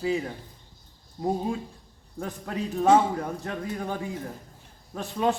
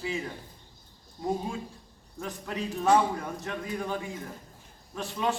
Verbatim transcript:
Pere, mogut l'esperit l'aura, el jardí de la vida, les flors